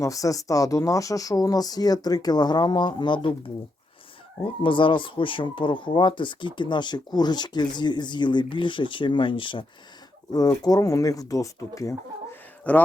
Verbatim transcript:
на все стадо наше, що у нас є, три кілограми на добу. От ми зараз хочемо порахувати, скільки наші курочки з'їли, більше чи менше. Корм у них в доступі.